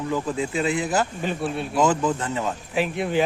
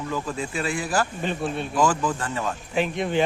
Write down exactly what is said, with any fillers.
हम लोग को देते रहिएगा। बिल्कुल बिल्कुल, बहुत बहुत धन्यवाद। थैंक यू भैया।